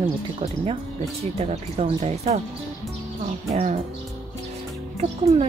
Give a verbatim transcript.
못했거든요. 며칠 있다가 비가 온다 해서 어, 그냥 조금만